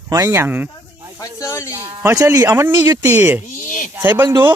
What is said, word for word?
หอยหยังหอยเชอรี่หอยเชอรี่เอามันมีอยู่ตีใส่เบิ่งดู